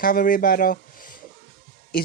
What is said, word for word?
cavalry battle